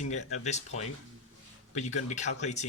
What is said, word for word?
it at this point, but you're going to be calculating